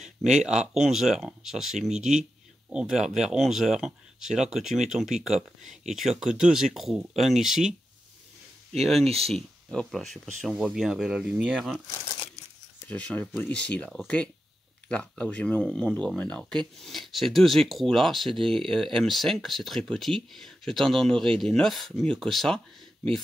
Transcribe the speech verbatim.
mais à onze heures. Ça c'est midi, on, vers, vers onze heures, c'est là que tu mets ton pick-up. Et tu as que deux écrous, un ici et un ici. Hop là, je ne sais pas si on voit bien avec la lumière. Je change pour ici, là, ok? Là, là où j'ai mis mon, mon doigt maintenant, ok? Ces deux écrous là, c'est des euh, M cinq, c'est très petit. Je t'en donnerai des neuf, mieux que ça.